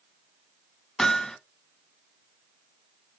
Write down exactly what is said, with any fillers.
(no speech)